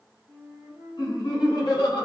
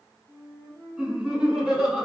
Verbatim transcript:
(no speech)